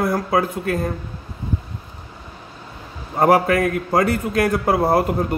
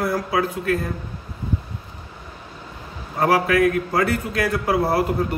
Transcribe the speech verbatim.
हम पढ़ चुके हैं। अब आप कहेंगे कि पढ़ ही चुके हैं जब प्रभाव, तो फिर